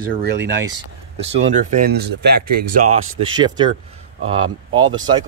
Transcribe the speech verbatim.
These are really nice. The cylinder fins, the factory exhaust, the shifter, um, all the cycle